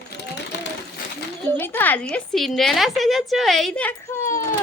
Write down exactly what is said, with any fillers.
তুমি তো আজকে সিন্ডারেলা সেজেছো, এই দেখো।